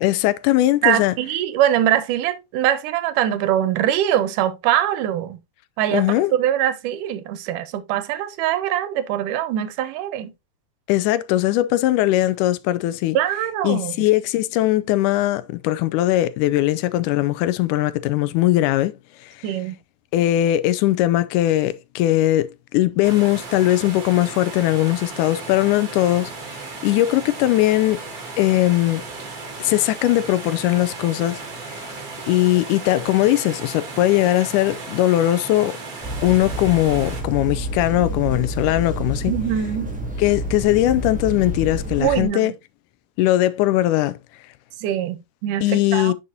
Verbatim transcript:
Exactamente, o sea, Brasil, bueno, en Brasil, en Brasil no tanto, pero en Río, Sao Paulo, para allá para el ujú, sur de Brasil, o sea, eso pasa en las ciudades grandes, por Dios, no exageren. exacto, o sea, eso pasa en realidad en todas partes, sí. Y Claro. sí existe un tema, por ejemplo, de, de violencia contra la mujer, es un problema que tenemos muy grave. Sí, Eh, es un tema que, que vemos tal vez un poco más fuerte en algunos estados, pero no en todos. Y yo creo que también em, se sacan de proporción las cosas y, y ta- como dices, o sea, puede llegar a ser doloroso uno como, como mexicano o como venezolano, como así, ujú. que, que se digan tantas mentiras, que la Uy, no. gente lo dé por verdad. Sí, me ha Y, afectado.